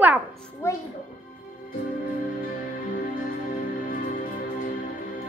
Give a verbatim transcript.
hours later.